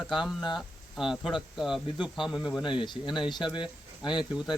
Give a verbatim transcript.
કામના થોડાક બીજું ફાર્મ અમે બનાવીએ છીએ, એના હિસાબે અહીંયાથી ઉતારી